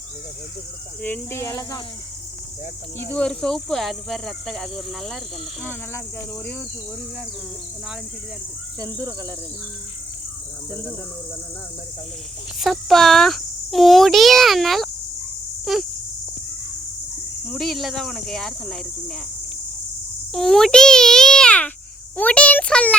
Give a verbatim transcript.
ரெண்டு இலை தான். இது ஒரு சோப்பு, அது பேர் ரத்த, அது ஒரு நல்லா இருக்கு. அந்த நல்லா இருக்கு. அது ஒரே ஒரு ஒரு இதாக இருக்குது, நாலஞ்சு செடி தான் இருக்குது. செந்தூர கலர் அது. செந்தூர நூறு கண்ணா அது மாதிரி கலந்து கொடுப்பாங்க. சப்பா முடியல, முடி இல்லதான் உனக்கு யார் சொன்னா இருக்குங்க? முடி முடின்னு சொல்ல